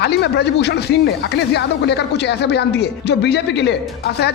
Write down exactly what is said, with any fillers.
हाल ही में ब्रजभूषण सिंह ने अखिलेश यादव को लेकर कुछ ऐसे बयान दिए जो बीजेपी के लिए असहज